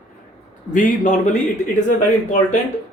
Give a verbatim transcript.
we normally it, it is a very important